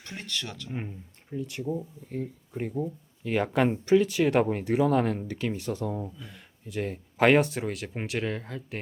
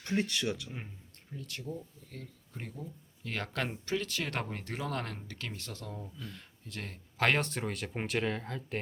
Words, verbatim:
플리츠 같잖아. 음, 플리츠고 이, 그리고 이게 약간 플리츠다 보니 늘어나는 느낌이 있어서 음. 이제 바이어스로 이제 봉제를 할 때